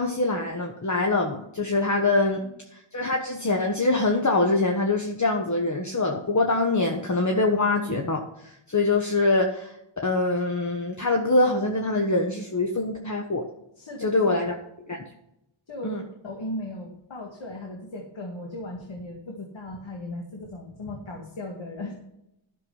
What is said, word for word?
康熙来了来了嘛，就是他跟就是他之前其实很早之前他就是这样子的人设的，不过当年可能没被挖掘到，所以就是嗯，他的歌好像跟他的人是属于分开火的，就对是的，是的，我来讲感觉，就嗯。抖音没有爆出来他的这些梗，我就完全也不知道他原来是这种这么搞笑的人。